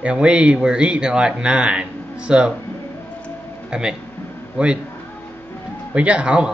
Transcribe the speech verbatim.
and we were eating at like nine. So, I mean, we we got home